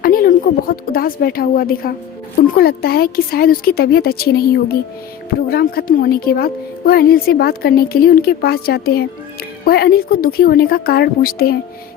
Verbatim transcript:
अनिल उनको बहुत उदास बैठा हुआ दिखा। उनको लगता है कि शायद उसकी तबीयत अच्छी नहीं होगी। प्रोग्राम खत्म होने के बाद वह अनिल से बात करने के लिए उनके पास जाते हैं। वह अनिल को दुखी होने का कारण पूछते हैं।